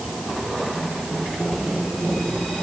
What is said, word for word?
(no speech)